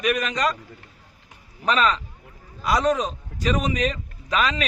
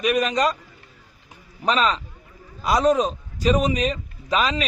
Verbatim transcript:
అదేవిధంగా మన ఆలూరు చెరువు ఉంది, దాన్ని